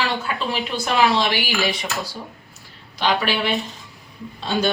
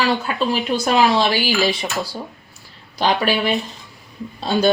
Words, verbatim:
ખાટું મીઠું સવાણું આવે એ લઈ શકો છો. તો આપણે હવે અંદર